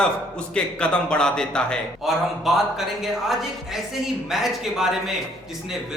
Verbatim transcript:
उसके कदम बढ़ा देता है। और हम बात करेंगे आज एक ऐसे ही मैच के बारे में जिसने